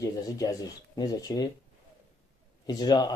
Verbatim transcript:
gecəsi gəzir. Necə ki, Hicra